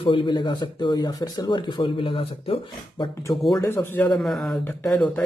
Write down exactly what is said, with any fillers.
Foil भी लगा सकते हो या फिर सिल्वर की फॉइल भी लगा सकते हो, बट जो गोल्ड है सबसे ज्यादा डक्टाइल होता है।